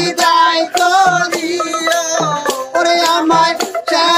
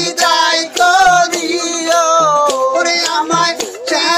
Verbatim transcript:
বিদায় তো দিও ওরে আমায়